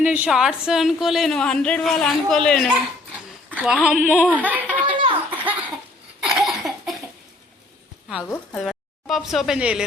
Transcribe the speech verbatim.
నేను shorts అనుకోలేను, hundred వాళ్ళు అనుకోలేను. వామ్మో ఆగు, అది పాప్స్ ఓపెన్ చేయలేదు.